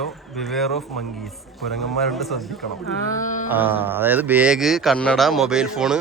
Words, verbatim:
Beware of monkeys, കുരങ്ങന്മാരുണ്ട് ശ്രദ്ധിക്കണം. ആ അതായത് ബാഗ്, കണ്ണട, മൊബൈൽ ഫോണ്